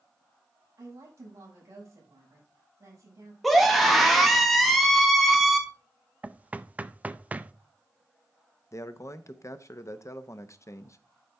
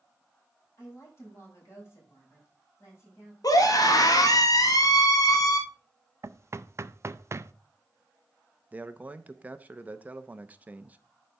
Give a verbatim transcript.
I liked him long ago, said Margaret, glancing down. They are going to capture the telephone exchange.